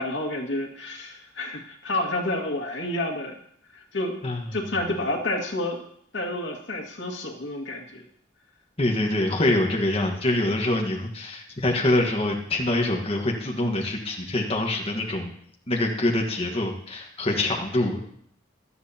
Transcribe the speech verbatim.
然后感觉他好像在玩一样的，就就突然就把他带出了带入了赛车手那种感觉。对对对，会有这个样子，就有的时候你开车的时候听到一首歌，会自动的去匹配当时的那种那个歌的节奏和强度。